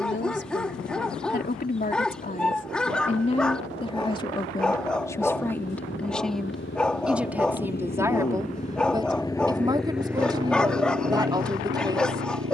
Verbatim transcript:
had opened Margaret's eyes, and now that her eyes were open, she was frightened and ashamed. Egypt had seemed desirable, but if Margaret was going to need it, that altered the case.